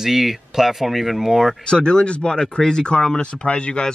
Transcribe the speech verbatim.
Z platform even more. So Dylan just bought a crazy car. I'm gonna surprise you guys